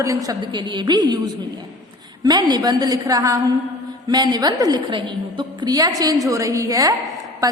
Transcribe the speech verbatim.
लिंग शब्द के लिए भी यूज हुई है। मैं निबंध लिख रहा हूं, मैं निबंध लिख रही हूं, तो क्रिया चेंज हो रही है,